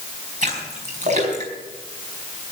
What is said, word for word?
(no speech)